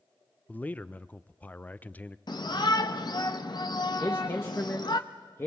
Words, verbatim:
Later medical papyri contain a Instruments